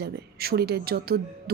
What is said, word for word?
যাবে, শরীরের যত